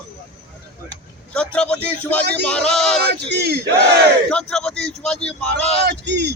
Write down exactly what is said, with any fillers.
छत्रपती शिवाजी महाराज की जय. छत्रपती शिवाजी महाराज की